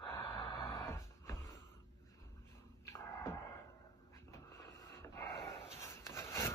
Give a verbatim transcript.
(no speech)